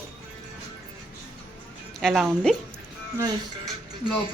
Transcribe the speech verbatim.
ఎలా ఉంది?